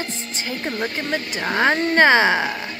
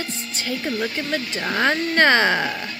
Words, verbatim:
Let's take a look at Madonna.